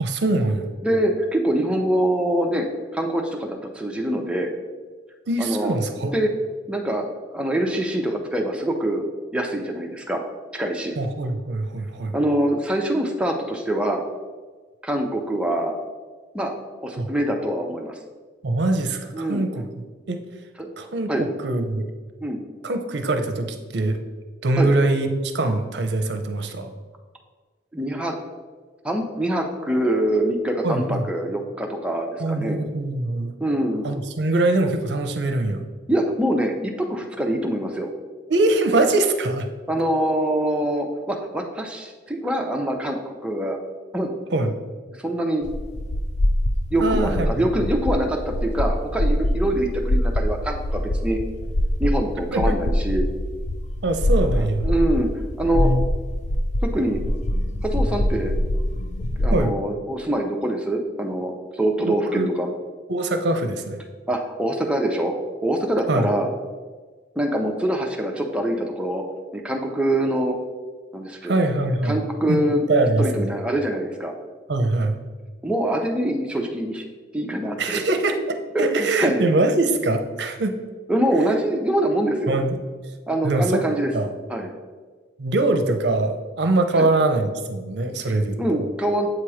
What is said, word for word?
あ、そうなんや。で、結構日本語ね、観光地とかだったら通じるので、えー、あの、そうなんですか？で、なんか、あの、エルシーシー とか使えばすごく安いじゃないですか。近いあ、し。はいはいはいはい。あの、最初のスタートとしては、韓国は、まあ、おすすめだとは思います。あ、マジっすか？うん。韓国。え、韓はい。国、うん。韓国行かれた時って、どんはい。ぐらい期間滞在されてました？はにはく、三にはくみっかかいはい。さんぱくよっかとかですあ、なかね。るほどなるうん。ほど。あ、そんぐらいでも結構楽しめるんや。いや、もうね、いっぱくふつかでいいと思いますよ。えー、マジっすか？はあのーまあ、私はあんま韓国が、うんい。そんなに良ああ、はい。くはなかった。よく、良くはなかったっていうか、他いろいろいろ行った国の中では韓国は別に日本と変わんないし、あ、そうなんや。うん。あの、え特に、カツオさんって、あの、はい。お住まいどこです？あの、都都道府県と僕、か。大阪府ですね。あ、大阪でしょ？大阪だったはい。ら、なんかもう、鶴橋からちょっと歩いたところに、韓国の、なんですけど、はいはいはい。韓うん、いっ国ぱいありストリートみたいますね。なのあるじゃないですか。はいはい。もう、あれで正直いいかなって。はい。え、マジっすか？もう同じようなもんですよ。まあ、あの、あんなでもそっ感じです。か。はい。料理とかあんま変はい。わらないですもんね。それで言ううん、と。変わ